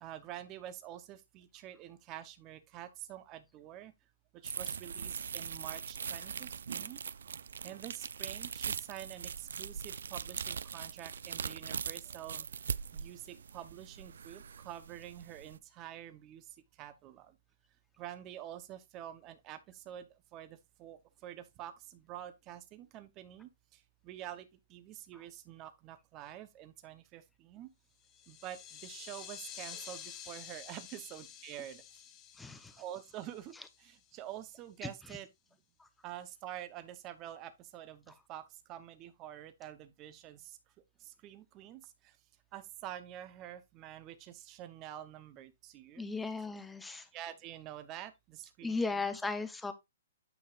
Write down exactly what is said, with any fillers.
Uh, Grande was also featured in Kashmir Cat's song Adore, which was released in March twenty fifteen. In the spring, she signed an exclusive publishing contract in the Universal Music Publishing Group, covering her entire music catalog. Grande also filmed an episode for the Fo- for the Fox Broadcasting Company reality T V series Knock Knock Live in twenty fifteen, but the show was canceled before her episode aired. Also, she also guested uh, starred on the several episode of the Fox comedy horror television Sc- Scream Queens as Sonia Herfman, which is Chanel number two. Yes. Yeah, do you know that? The Scream Yes, Queens? I saw.